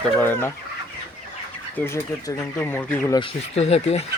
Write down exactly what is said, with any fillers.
করতে পারে না। তো সেক্ষেত্রে কিন্তু মুরগিগুলো সুস্থ থাকে।